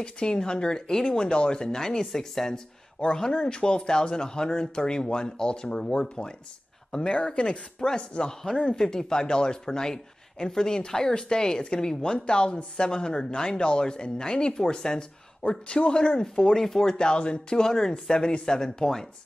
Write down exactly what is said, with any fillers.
one thousand six hundred eighty-one dollars and ninety-six cents, or one hundred twelve thousand one hundred thirty-one Ultimate Reward points. American Express is one hundred fifty-five dollars per night, and for the entire stay, it's going to be one thousand seven hundred nine dollars and ninety-four cents, or two hundred forty-four thousand two hundred seventy-seven points.